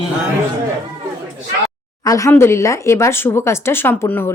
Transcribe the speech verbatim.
আলহামদুলিল্লাহ, এবার শুভ কাজটা সম্পূর্ণ হলো।